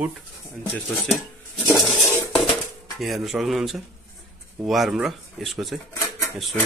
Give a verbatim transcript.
foot अनि त्यसपछि यहाँ हेर्न सक्नुहुन्छ वार्म र यसको चाहिँ